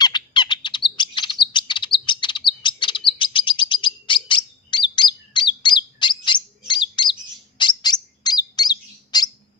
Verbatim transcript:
(no speech)